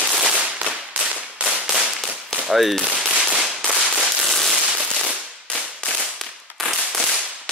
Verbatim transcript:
Aí.